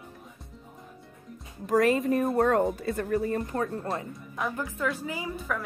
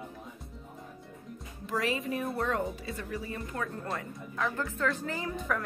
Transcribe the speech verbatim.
Brave New World is a really important one. Our bookstore's named from